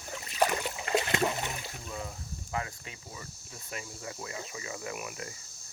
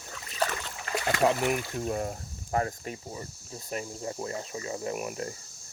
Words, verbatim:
I taught Moon to uh, ride a skateboard the same exact way. I'll show y'all that one day.